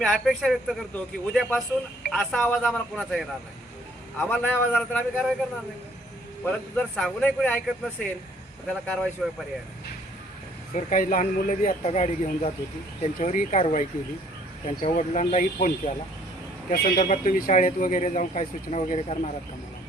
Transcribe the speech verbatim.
मी अपेक्षा व्यक्त करतो की उद्यापासून असा आवाज आम्हाला कोणाचा येणार नाही. आम्हाला नाही आवाज आला तर आम्ही कारवाई करणार नाही. परंतु जर सांगूनही कोणी ऐकत नसेल तर त्याला कारवाईशिवाय पर्याय नाही. सर, काही लहान मुलं बी आत्ता गाडी घेऊन जात होती, त्यांच्यावरही कारवाई केली, त्यांच्या वडिलांनाही फोन केला. त्या संदर्भात तुम्ही शाळेत वगैरे जाऊन काय सूचना वगैरे करणार आहात का मला?